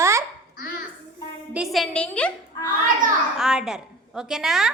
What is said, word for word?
Descending order. ఓకేనా?